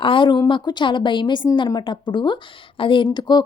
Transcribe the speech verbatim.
ఆ రూమ్ మాకు చాలా భయమేసిందనమాట అప్పుడు. అది ఎందుకో